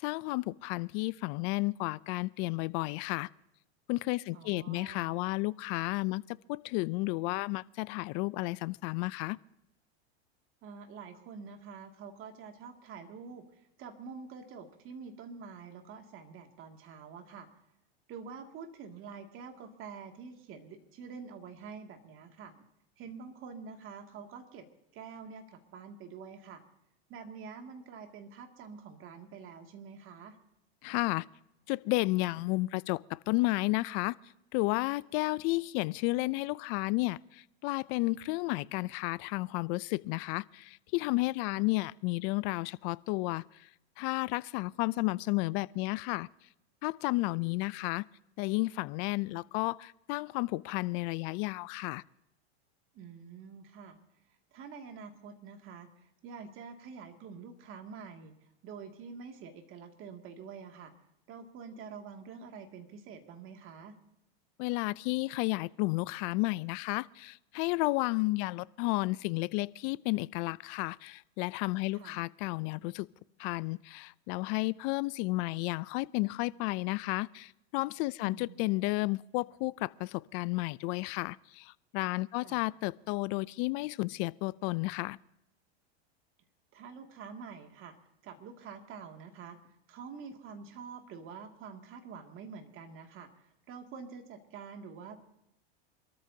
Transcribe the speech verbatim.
สร้างความผูกพันที่ฝังแน่นกว่าการเปลี่ยนบ่อยๆค่ะคุณเคยสังอ๋อเกตไหมคะว่าลูกค้ามักจะพูดถึงหรือว่ามักจะถ่ายรูปอะไรซ้ำๆอะคะ อ่าหลายคนนะคะเขาก็จะชอบถ่ายรูปกับมุมกระจกที่มีต้นไม้แล้วก็แสงแดดตอนเช้าอะค่ะหรือว่าพูดถึงลายแก้วกาแฟที่เขียนชื่อเล่นเอาไว้ให้แบบเนี้ยค่ะเห็นบางคนนะคะเขาก็เก็บแก้วเนี่ยกลับบ้านไปด้วยค่ะแบบเนี้ยมันกลายเป็นภาพจำของร้านไปแล้วใช่ไหมคะ ค่ะจุดเด่นอย่างมุมกระจกกับต้นไม้นะคะหรือว่าแก้วที่เขียนชื่อเล่นให้ลูกค้าเนี่ยกลายเป็นเครื่องหมายการค้าทางความรู้สึกนะคะที่ทำให้ร้านเนี่ยมีเรื่องราวเฉพาะตัวถ้ารักษาความสม่ำเสมอแบบเนี้ยค่ะภาพจำเหล่านี้นะคะจะยิ่งฝังแน่นแล้วก็สร้างความผูกพันในระยะยาวค่ะ อืมค่ะถ้าในอนาคตนะคะอยากจะขยายกลุ่มลูกค้าใหม่โดยที่ไม่เสียเอกลักษณ์เดิมไปด้วยอะค่ะเราควรจะระวังเรื่องอะไรเป็นพิเศษบ้างไหมคะเวลาที่ขยายกลุ่มลูกค้าใหม่นะคะให้ระวังอย่าลดทอนสิ่งเล็กๆที่เป็นเอกลักษณ์ค่ะและทำให้ลูกค่ะค้าเก่าเนี่ยรู้สึกผูกพันแล้วให้เพิ่มสิ่งใหม่อย่างค่อยเป็นค่อยไปนะคะพร้อมสื่อสารจุดเด่นเดิมควบคู่กับประสบการณ์ใหม่ด้วยค่ะร้านก็จะค่ะเติบโตโดยที่ไม่สูญเสียตัวตนค่ะ ถ้าลูกค้าใหม่ค่ะกับลูกค้าเก่านะคะเขามีความชอบหรือว่าความคาดหวังไม่เหมือนกันนะคะเราควรจะจัดการหรือว่า